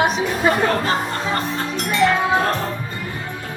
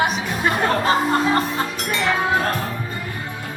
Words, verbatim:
맛있어요.